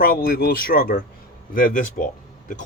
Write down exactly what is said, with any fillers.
probably a little stronger than this ball. The